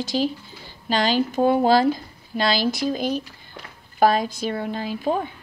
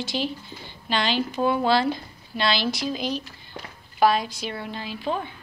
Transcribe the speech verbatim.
nine four one, nine two eight, five zero nine four.